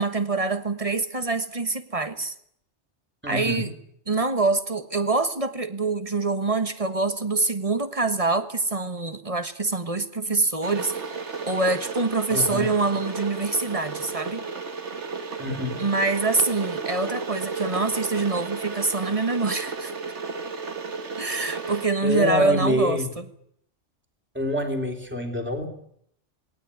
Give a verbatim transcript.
uma temporada com três casais principais. Uhum. Aí, não gosto... Eu gosto da, do, de um jogo romântico, eu gosto do segundo casal, que são... Eu acho que são dois professores, ou é tipo um professor uhum. e um aluno de universidade, sabe? Uhum. Mas, assim, é outra coisa que eu não assisto de novo, fica só na minha memória. Porque, no um geral, eu não anime, gosto. Um anime que eu ainda não